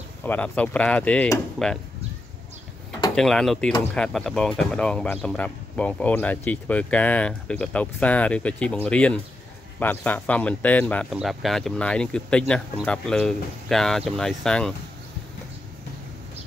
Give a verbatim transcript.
bạn đặt sâu pra thế bạn chẳng là đầu tiên khát bắt tập bong tại mà đong bạn tầm rập bong ôn là chi phơi ca rồi có tàu xa rồi có chi bằng riêng bạn xạ xong mình tên bạn tầm rập ca chấm này nên cứ tích nè tầm rập lơ ca chấm này sang